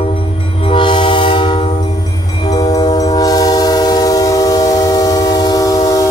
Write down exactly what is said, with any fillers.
(no speech)